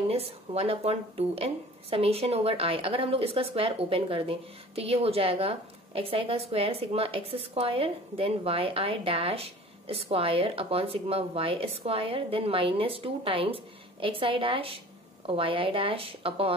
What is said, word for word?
Minus one upon two N summation over आई। अगर हम लोग इसका स्क्वायर ओपन कर दें तो ये हो जाएगा एक्स आई का square sigma x square then Y I dash square upon sigma Y square then minus two times x I dash Y I dash upon